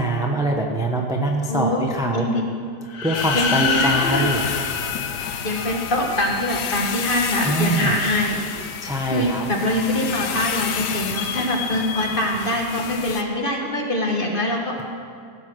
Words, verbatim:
น้ำอะไรแบบนี้เนาะไปนั่งสอบให้เขาเพื่อความสบายใจยังเป็นโต๊ะตามที่แบบการที่ท่านแบบยังหาให้ใช่ครับแบบเรายังไม่ได้ต่อต้านเราจริงๆเนาะถ้าแบบเออพอตามได้ก็ไม่เป็นไรไม่ได้ก็ไม่เป็นไรอย่างน้อยเราก็